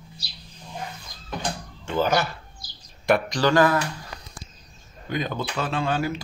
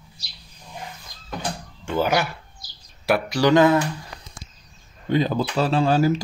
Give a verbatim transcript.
Duwara. Tatlo na. Uy, abot pa ng anim to.